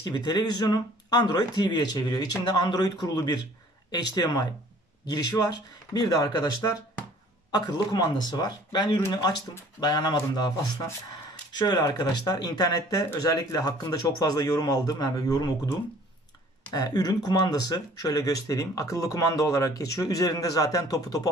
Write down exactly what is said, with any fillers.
gibi televizyonu Android T V'ye çeviriyor. İçinde Android kurulu bir H D M I girişi var. Bir de arkadaşlar akıllı kumandası var. Ben ürünü açtım. Dayanamadım daha fazla. Şöyle arkadaşlar, internette özellikle hakkında çok fazla yorum aldım. Yani yorum okudum. Ee, ürün kumandası. Şöyle göstereyim. Akıllı kumanda olarak geçiyor. Üzerinde zaten topu topu